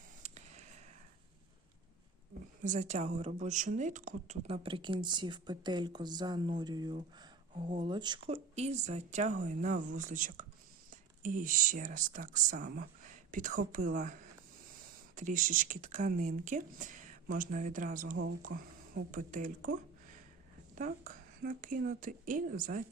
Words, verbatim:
Затягую робочу нитку, тут наприкінці в петельку занурюю голочку і затягую на вузличок. І ще раз так само. Підхопила трішечки тканинки, можна відразу голку у петельку, так, накинути і затягнути.